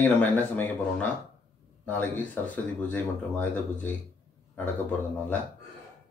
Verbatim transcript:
நம்ம என்ன சமைக்க போறோம்னா நாளைக்கு சரஸ்வதி பூஜை மற்றும் ஆயுத பூஜை நடக்க போறதுனால